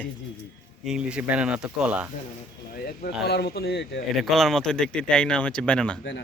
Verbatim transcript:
ইংলিশে ব্যানানা তো কলা, একবারে কলার মতনই এটা। এটা কলার মতই দেখতে, তাই নাম হচ্ছে ব্যানানা।